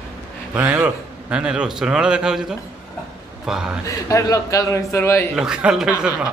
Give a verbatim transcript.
ना ना रोहित शर्मा वाला देखा तो लोकल रोहित शर्मा लोकल रोहित शर्मा